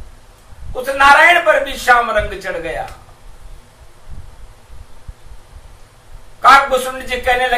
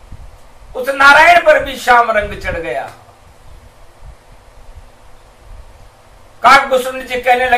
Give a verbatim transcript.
उस नारायण पर भी श्याम रंग चढ़ गया। काकभूषण जी कहने लगे